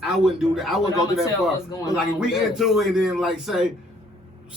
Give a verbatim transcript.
I wouldn't do that. I wouldn't go to that far. Like if we into it and then like say